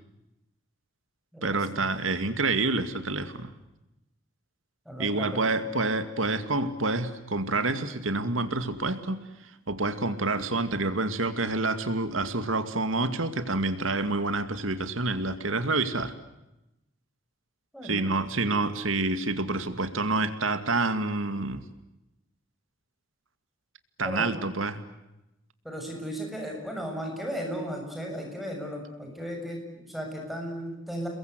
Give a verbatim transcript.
Pero está, es increíble ese teléfono. No, no, Igual claro. puedes, puedes, puedes, com- puedes comprar ese si tienes un buen presupuesto, o puedes comprar su anterior versión que es el Asus, Asus ROG Phone ocho, que también trae muy buenas especificaciones. ¿Las quieres revisar? Si Bueno, no, si no, si, si tu presupuesto no está tan, tan alto, pero, pues. pero si tú dices que, bueno, hay que verlo, hay, o sea, hay que verlo, lo- hay que ver que, o sea, qué tan, está en la